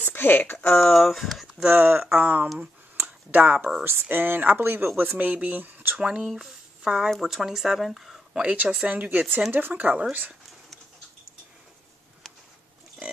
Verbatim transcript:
pick of the um, daubers, and I believe it was maybe twenty-five or twenty-seven on H S N. You get ten different colors.